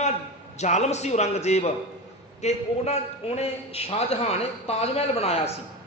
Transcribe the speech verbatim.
जालम सी औरंगजेब कि ਉਹਨੇ ਸ਼ਾਹਜਹਾਂ ने ताज महल बनाया सी